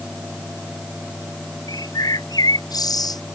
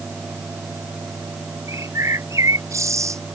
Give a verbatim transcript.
(no speech)